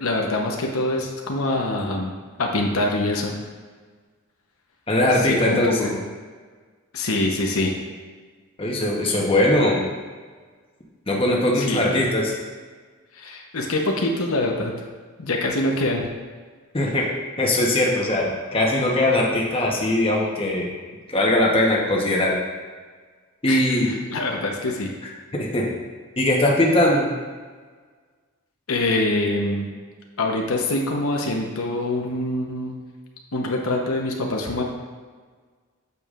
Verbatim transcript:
La verdad, más que todo es como a, a pintar y eso. Ah, artista, Sí, un entonces. poco. Sí, sí, sí. Oye, eso, eso es bueno. No conozco muchos Sí. artistas. Es que hay poquitos, la verdad. Ya casi no quedan. Eso es cierto, o sea, casi no quedan artistas así, digamos, que, que valga la pena considerar. Y, La verdad es que sí. y que estás pintando. Eh, ahorita estoy como haciendo un, un retrato de mis papás fumando.